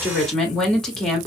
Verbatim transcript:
Regiment went into camp